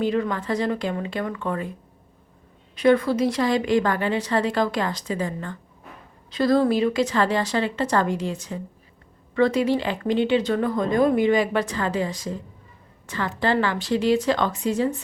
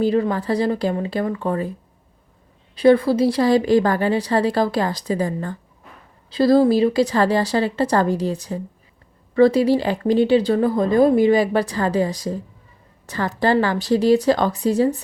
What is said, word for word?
মিরুর মাথা যেন কেমন কেমন করে। শরফুদ্দিন সাহেব এই বাগানের ছাদে কাউকে আসতে দেন না, শুধু মিরুকে ছাদে আসার একটা চাবি দিয়েছেন। প্রতিদিন এক মিনিটের জন্য হলেও মিরু একবার ছাদে আসে। ছাদটার নাম সে দিয়েছে অক্সিজেন